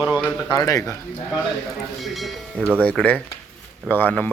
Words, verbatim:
वगैरेचं कार्ड आहे का? हे बघा इकडे, बघा हा नंबर